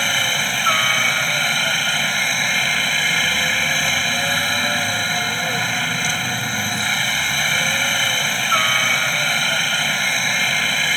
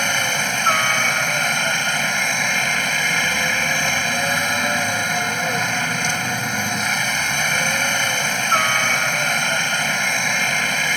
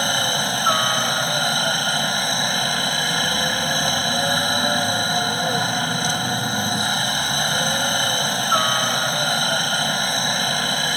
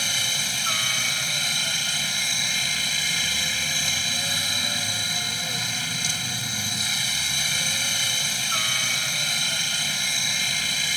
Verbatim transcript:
(no speech)